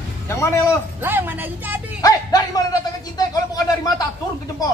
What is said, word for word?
Yang mana lo? Lah yang mana aja jadi? Hei, dari mana datangnya cinta? Kalau bukan dari mata, turun ke jempol.